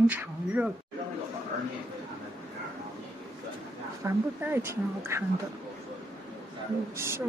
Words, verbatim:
常热，帆布袋挺好看的，很瘦。